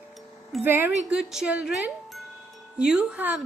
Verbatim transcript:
Very good, children. You have